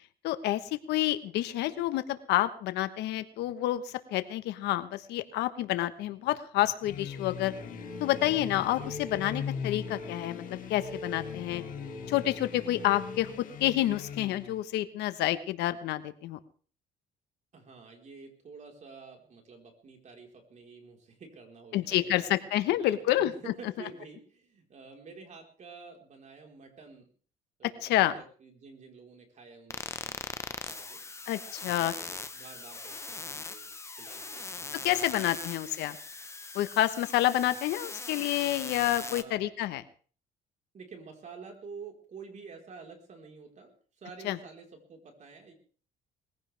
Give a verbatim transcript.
तो ऐसी कोई डिश है जो मतलब आप बनाते हैं तो वो सब कहते हैं कि हाँ, बस ये आप ही बनाते हैं, बहुत ख़ास कोई डिश हो अगर, तो बताइए ना और उसे बनाने का तरीका क्या है? मतलब कैसे बनाते हैं? छोटे-छोटे कोई आपके खुद के ही नुस्खे हैं जो उसे इतना ज़ायकेदार बना देते हों? हाँ, ये थोड़ा-सा मतलब अपनी तारीफ़ अपने ही मुँह से करना होता जी, है कर सकते हैं, बिल्कुल। लेकिन फिर भी अ, मेरे हाथ का बनाया मटन अ, अच्छा, अब तक जिन-जिन लोगों ने खाया है उन्हें पता है कि कैसा है वो अच्छा। और बार-बार कहते हैं मुझे खिलाइए। तो कैसे बनाते हैं उसे आप? कोई ख़ास मसाला बनाते हैं उसके लिए या कोई अ तरीका है? देखिए, मसाला तो कोई भी ऐसा अलग-सा नहीं होता, सारे अच्छा, मसाले सबको पता हैं।